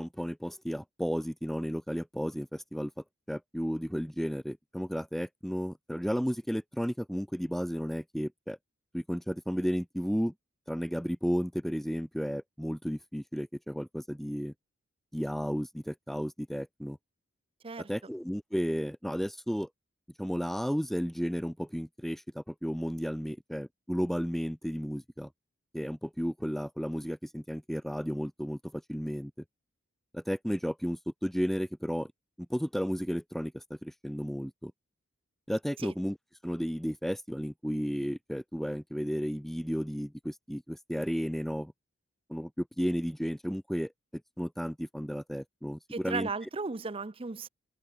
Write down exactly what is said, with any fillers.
un po' nei posti appositi, no, nei locali appositi, festival fa cioè più di quel genere. Diciamo che la techno cioè già la musica elettronica comunque di base non è che cioè, sui concerti fan vedere in T V, tranne Gabry Ponte per esempio, è molto difficile che c'è qualcosa di di house, di tech house, di techno. La Certo. techno comunque no, adesso diciamo la house è il genere un po' più in crescita proprio mondialme cioè globalmente di musica, che è un po' più quella quella musica che senti anche in radio molto, molto facilmente. La techno è già più un sottogenere che però un po' tutta la musica elettronica sta crescendo molto. La techno Sì. comunque ci sono dei dei festival in cui cioè tu vai anche a vedere i video di di questi queste arene, no, sono proprio piene di gen cioè comunque, ehm, ci sono tanti fan della techno. Che tra Sicuramente l'altro usano anche un s